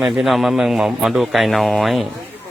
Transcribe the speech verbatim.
แม่พี่น้องมาเมืองหมอมาดูไก่น้อย